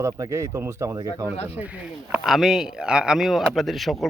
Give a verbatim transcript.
আপনাকে এই তরমুজটা আমাদেরকে খাওয়ানোর জন্য। আমি আমিও আপনাদের সকল